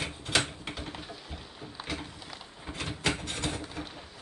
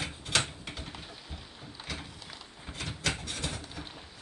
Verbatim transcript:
(no speech)